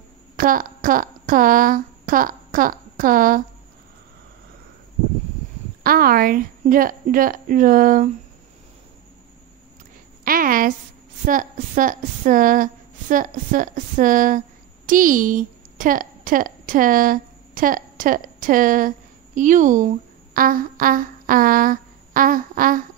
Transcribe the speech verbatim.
Ka, ka, ka, ka, ka, ka. R, r, r, r. S, s, s, s, s, s, s. T, t, t, t, t, t, t. U, ah, ah, ah, ah, ah,